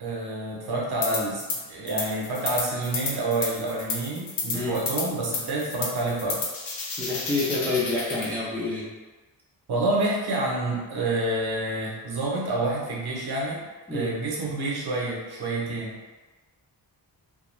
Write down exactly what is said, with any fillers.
آه، اتفرجت على ال... يعني اتفرجت على السيزونين الأول- الأولانيين اللي في مم. وقتهم، بس التالت اتفرجت عليه في وقت. بتحكي لي كده، طيب بيحكي عن ايه او بيقول ايه؟ والله بيحكي عن آه، ضابط أو واحد في الجيش يعني، آه، مم. جسمه كبير شوية شويتين.